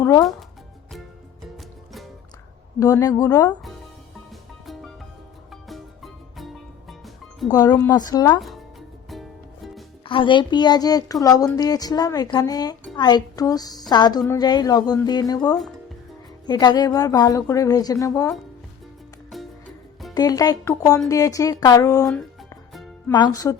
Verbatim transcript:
গুঁড়ো, ধনে গুঁড়ো, গরম মশলা। আগে পেঁয়াজে একটু লবণ দিয়েছিলাম, এখানে আর একটু স্বাদ অনুযায়ী লবণ দিয়ে নেব। এটাকে এবার ভালো করে ভেজে নেব। তেলটা একটু কম দিয়েছি কারণ মাংস